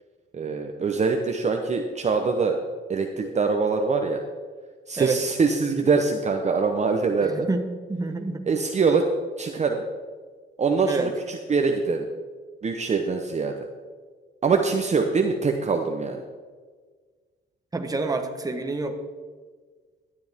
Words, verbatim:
Eee, özellikle şu anki çağda da elektrikli arabalar var ya, ses Evet. sessiz gidersin kanka ara mahallelerden. Eski yola çıkarım. Ondan sonra Evet. küçük bir yere giderim. Büyük şehirden ziyade. Ama kimse yok değil mi? Tek kaldım yani. Tabii canım, artık sevgilin yok.